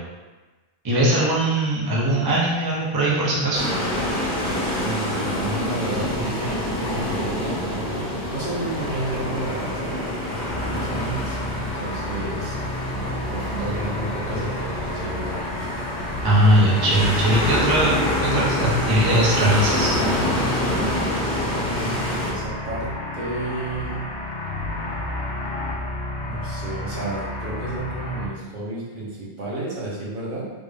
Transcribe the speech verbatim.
¿Y ves algún algún anime o algo por ahí por si acaso? Mm, no, la verdad no. Eh, no soy muy fan de ver los animes, entonces no, no, no casi no soy muy fan. Ah, ya, chévere, chévere. ¿Qué otra, qué otras actividades realizas? Pues aparte, no sé, o sea, creo que son como mis hobbies principales, a decir verdad.